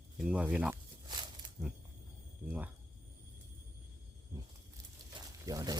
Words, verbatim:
เห็นว่าพี่น้องเห็นว่าเดี๋ยวเดี๋ยว